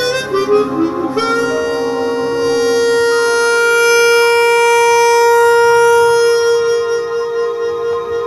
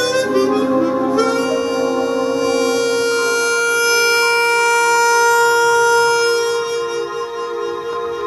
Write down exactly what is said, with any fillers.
(no speech)